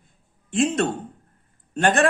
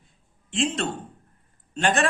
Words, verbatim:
ಇಂದು ನಗರ